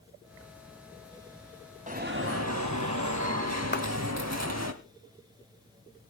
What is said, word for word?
(no speech)